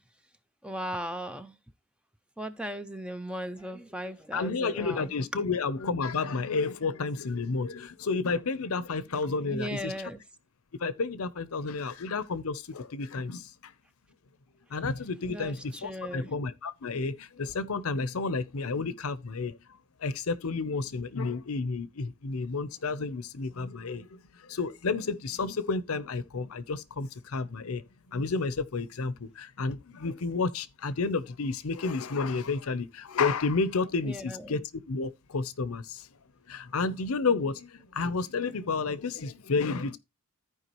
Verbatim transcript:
Wow. Four times in a month for five And me and thousand. you know that Wow. there's no way I will come and barb my hair four times in a month. So if I pay you that five thousand naira, it's a charge. Yes. If I pay you that five thousand naira, will that come just two to three times? And that two to three times, That's the first time I true. come, I barb my hair. The second time, like someone like me, I only carve my hair, except only once in a, in a, in a, in a month. That's when you see me barb my hair. So let me say the subsequent time I come, I just come to carve my hair. I'm using myself for example. And if you watch, at the end of the day, he's making his money eventually. But the major thing is, is Yeah. getting more customers. And do you know what? I was telling people, I was like, this is very beautiful.